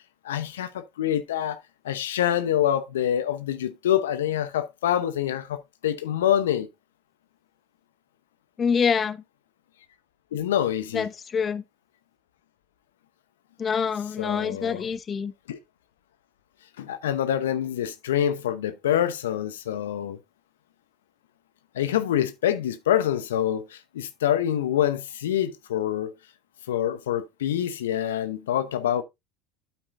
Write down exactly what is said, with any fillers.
I have a create a, a channel of the of the YouTube, and I have famous, and I have take money. Yeah, It's not easy. that's true. No, no, it's not So easy. another thing is the stream for the person. So I have respect this person. So starting one seat for for for peace and talk about